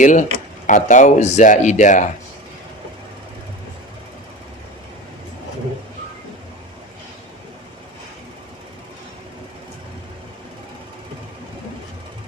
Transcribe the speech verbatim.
atau zaidah.